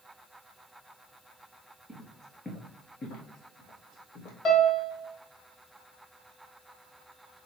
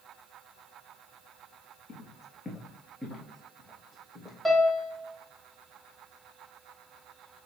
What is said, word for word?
(no speech)